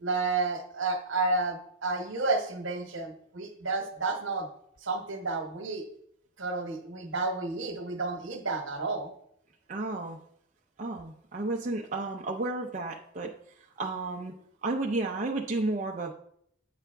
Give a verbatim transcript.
like a, a, a U S invention. We that's that's not something that we totally we that we eat. We don't eat that at all. Oh, oh, I wasn't um, aware of that, but um, I would, yeah, I would do more of a